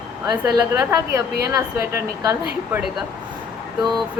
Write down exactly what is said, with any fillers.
ऐसा लग रहा था कि अभी है ना स्वेटर निकालना ही पड़ेगा। तो